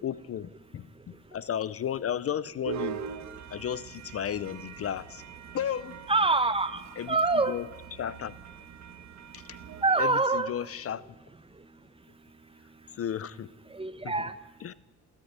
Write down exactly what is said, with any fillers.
open. As I was run I was just running, I just hit my head on the glass. Boom! Ah! Everything just shattered. Everything just shattered. So Yeah.